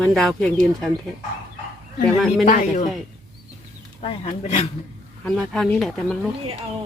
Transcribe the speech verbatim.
มันดาวเพียงดินฉันเทแต่ว่าไม่น่าจะใช่ป้ายหันไปทางหันมาทางนี้แหละแต่มันลุก